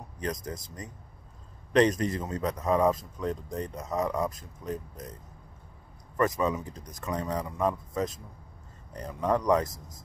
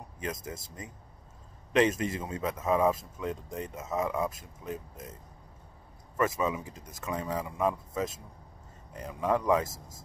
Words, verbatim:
Yes, that's me. Today's video is going to be about the hot option play of the day, the hot option play of the day. First of all, let me get the disclaimer out. I'm not a professional, and I'm not licensed,